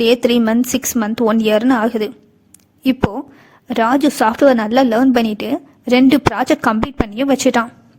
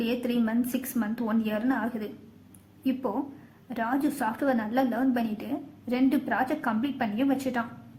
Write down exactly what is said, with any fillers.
அப்படியே three month six month one இயர்னு ஆகுது. இப்போது ராஜு சாஃப்ட்வேர் நல்லா லேர்ன் பண்ணிவிட்டு ரெண்டு ப்ராஜெக்ட் கம்ப்ளீட் பண்ணியும் வச்சுட்டான்.